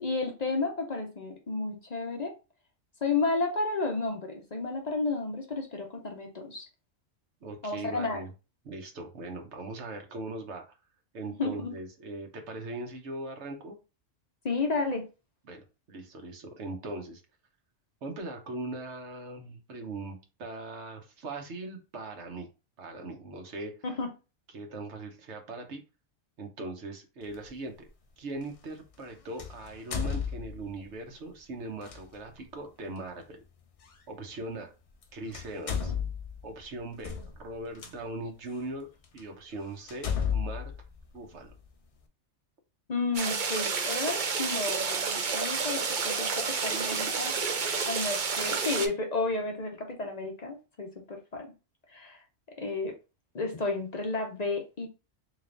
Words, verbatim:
Y el tema me parece muy chévere. Soy mala para los nombres, soy mala para los nombres, pero espero acordarme de todos. Ok, Vamos a ganar. vale, listo. Bueno, vamos a ver cómo nos va. Entonces, eh, ¿te parece bien si yo arranco? Sí, dale. Bueno, listo, listo. Entonces, voy a empezar con una pregunta fácil para mí, para mí. No sé qué tan fácil sea para ti. Entonces, es la siguiente. ¿Quién interpretó a Iron Man en el universo cinematográfico de Marvel? Opción A, Chris Evans. Opción B, Robert Downey junior Y opción C, Mark Ruffalo. Mm, sí, sí, es- obviamente es el Capitán América, soy súper fan. Eh, estoy entre la B y